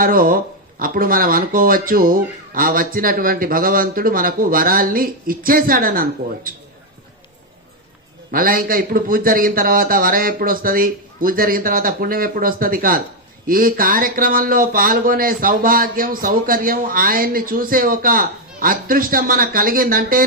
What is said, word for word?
అప్పుడు మనం అనుకోవచ్చు ఆ వచ్చినటువంటి భగవంతుడు మనకు వరాల్ని ఇచ్చేశాడని అనుకోవచ్చు. మళ్ళీ ఇంకా ఇప్పుడు పూజ జరిగిన తర్వాత వరం ఎప్పుడు వస్తుంది, పూజ జరిగిన తర్వాత పుణ్యం ఎప్పుడు వస్తుంది కాదు. ఈ కార్యక్రమంలో పాల్గొనే సౌభాగ్యం, సౌకర్యం, ఆయన్ని చూసే ఒక అదృష్టం మనకు కలిగిందంటే